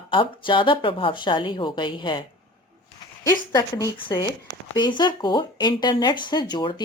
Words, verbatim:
अब ज़्यादा प्रभावशाली हो गई है। इस तकनीक से पेजर को इंटरनेट से जोड़ दिया